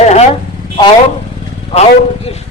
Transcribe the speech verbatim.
हैं और और इस